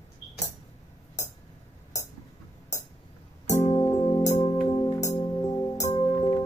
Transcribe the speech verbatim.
(no speech)